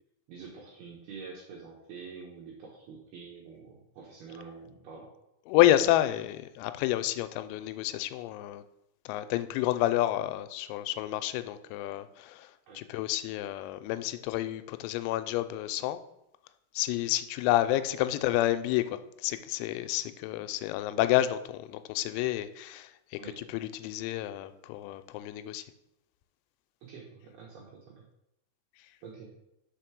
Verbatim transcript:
des opportunités à se présenter ou des portes à ouvrir ou professionnellement parlant. Oui, il y a ça. Et après, il y a aussi en termes de négociation, tu as, une plus grande valeur euh, sur, sur le marché. Donc, euh, tu peux aussi, euh, même si tu aurais eu potentiellement un job euh, sans, si, si tu l'as avec, c'est comme si tu avais un M B A, quoi. C'est que c'est c'est que c'est un un bagage dans ton, dans ton C V et, et que Ouais. tu peux l'utiliser euh, pour, euh, pour mieux négocier. Ok, ok. Ah, sympa, sympa. Ok.